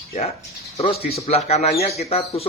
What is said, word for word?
Ya. Terus di sebelah kanannya kita tusuk